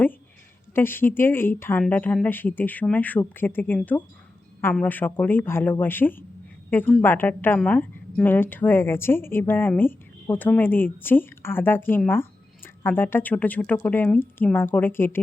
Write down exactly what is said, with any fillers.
এটা শীতের এই ঠান্ডা ঠান্ডা শীতের সময় স্যুপ খেতে কিন্তু আমরা সকলেই ভালোবাসি। দেখুন বাটারটা আমার মেল্ট হয়ে গেছে। এবার আমি প্রথমে দিচ্ছি আদা কিমা। আদাটা ছোট ছোট করে আমি কিমা করে কেটে